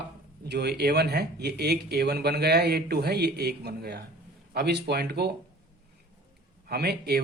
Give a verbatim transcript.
जो ए वन है ये एक ए वन बन गया, ये टू है ये एक बन गया। अब इस पॉइंट को हमें ए